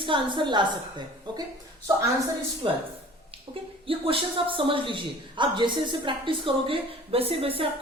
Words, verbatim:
इसका आंसर ला सकते हैं। Okay, so answer is twelve. Okay, ये क्वेश्चंस आप समझ लीजिए, आप जैसे जैसे प्रैक्टिस करोगे वैसे वैसे आप